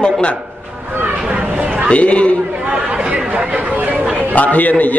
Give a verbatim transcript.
một nè thì ạt hiền này